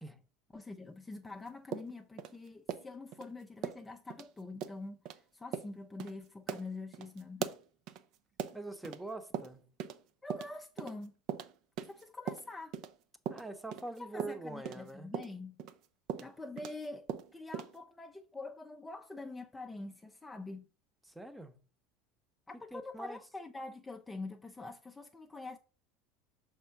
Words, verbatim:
É. Ou seja, eu preciso pagar uma academia, porque se eu não for, meu dinheiro vai ser gastado à toa. Então, só assim pra eu poder focar no exercício mesmo. Mas você gosta? Eu gosto. Só preciso começar. Ah, é só falta de Quer fazer vergonha, academia né? também? Pra poder criar um pouco mais de corpo. Eu não gosto da minha aparência, sabe? Sério? O É que que porque tem eu não pareço ter demais? a idade que eu tenho. De pessoa- as pessoas que me conhecem